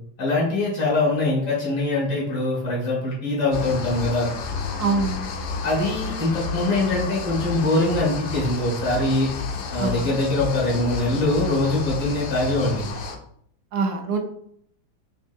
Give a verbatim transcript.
అలాంటియే చాలా ఉన్నాయి. ఇంకా చిన్నయి అంటే ఇప్పుడు ఫర్ ఎగ్జాంపుల్ టీ తాగుతూ ఉంటాం గదా! అవును. అది ఇంతకుముందేంటంటే కొంచెం బోరింగ్‌గా అనిపించేసింది. ఒకసారి ఆహ్, దగ్గర దగ్గర ఒక రెండు, మూడు నెలలు రోజు పొద్దున్నే తాగేవాడిని. ఆహా! రోజు